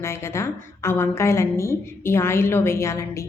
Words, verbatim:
ఉన్నాయి కదా, ఆ వంకాయలన్నీ ఈ ఆయిల్లో వేయాలండి.